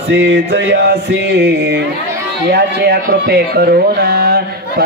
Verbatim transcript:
से जयासी याचे कृपे करुणा